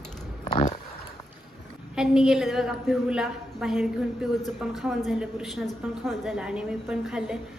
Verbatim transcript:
ह्यांनी गेलं बघा पिहूला बाहेर घेऊन, पिहूचं पण खाऊन झालं, कृष्णाचं पण खाऊन झालं आणि मी पण खाल्लं.